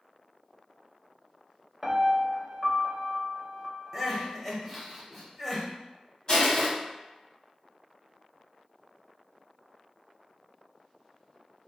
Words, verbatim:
(no speech)